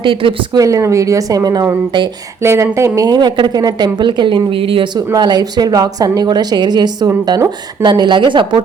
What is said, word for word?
ఈ ట్రిప్స్కి వెళ్ళిన వీడియోస్ ఏమైనా ఉంటే, లేదంటే మేము ఎక్కడికైనా టెంపుల్కి వెళ్ళిన వీడియోస్, నా లైఫ్ స్టైల్ బ్లాగ్స్ అన్నీ కూడా షేర్ చేస్తూ ఉంటాను. నన్ను ఇలాగే సపోర్ట్